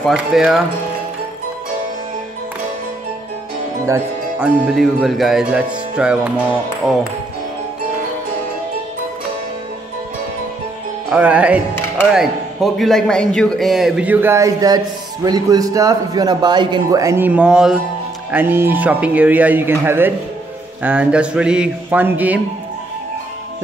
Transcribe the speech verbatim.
First pair. That's unbelievable, guys. Let's try one more. Oh. Alright, alright. Hope you like my uh, video, guys. That's really cool stuff. If you wanna buy, you can go any mall, any shopping area, you can have it. And that's really fun game.